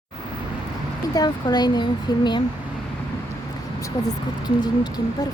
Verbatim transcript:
Witam w kolejnym filmie. Przychodzę z krótkim dzienniczkiem